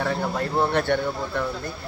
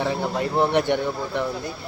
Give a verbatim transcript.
వైభవంగా జరగబోతా ఉంది.